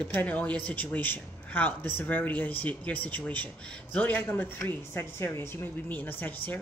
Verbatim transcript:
depending on your situation, how the severity of your situation. Zodiac number three, Sagittarius. You may be meeting a Sagittarius.